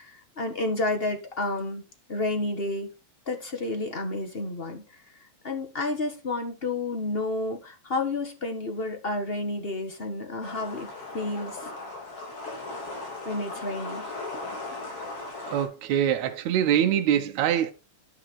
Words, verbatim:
and enjoy that um, rainy day. That's a really amazing one. And I just want to know how you spend your uh, rainy days and uh, how it feels when it's raining. Okay, actually, rainy days. I